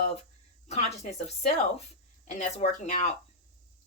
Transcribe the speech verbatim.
of consciousness of self, and that's working out